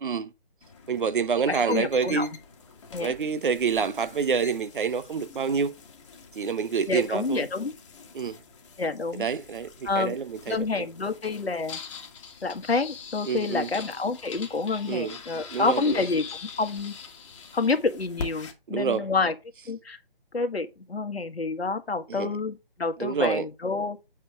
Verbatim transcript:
Ừm, mình bỏ tiền vào ngân Lại hàng thu đấy nhập với thụ cái động. với Yeah. cái thời kỳ lạm phát bây giờ thì mình thấy nó không được bao nhiêu, chỉ là mình gửi Dạ, tiền vào đúng, thôi. dạ, đúng. Ừm, Dạ, cái đúng. đấy, đấy, thì cái Ờ, đấy là mình thấy ngân rất là hàng đôi khi là lạm phát, đôi khi Ừm, là ừm. cái bảo hiểm của ngân hàng, Ừm, ờ, đúng có rồi, vấn đúng đề rồi. gì cũng không không giúp được gì nhiều. Đúng Nên rồi. ngoài cái cái cái việc ngân hàng thì có đầu tư, Ừm, đầu tư đúng rồi. vàng đô.